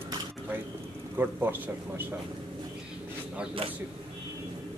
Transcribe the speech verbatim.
Right. Good posture, mashallah. God bless you.